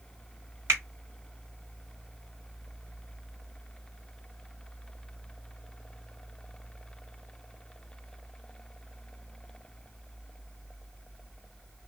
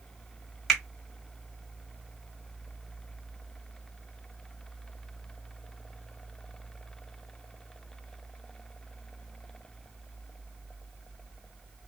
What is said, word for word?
(no speech)